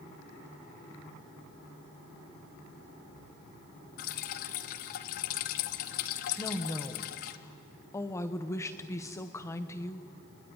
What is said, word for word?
No, no. Oh, I would wish to be so kind to you.